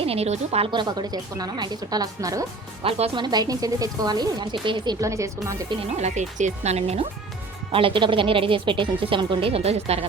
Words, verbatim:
నేను ఈరోజు పాలకూర పకోడీ చేసుకున్నాను. మా ఇంటి చుట్టాలు వస్తున్నారు, వాళ్ళ కోసమని బయట నుంచి ఎందుకు తెచ్చుకోవాలి అని చెప్పేసి ఇంట్లోనే చేసుకున్నాను అని చెప్పి నేను ఇలా చేస్తున్నాను. నేను వాళ్ళు వచ్చేటప్పటికి అన్నీ రెడీ చేసి పెట్టేసి ఉంచేసామనుకోండి, సంతోషిస్తారు కదా.